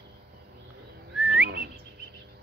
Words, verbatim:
(no speech)